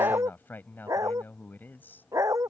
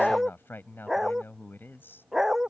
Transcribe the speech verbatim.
I'm not frightened now that I know who it is.